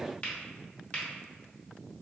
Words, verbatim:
(no speech)